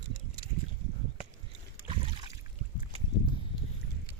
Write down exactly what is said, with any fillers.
(no speech)